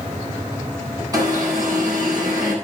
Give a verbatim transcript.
(no speech)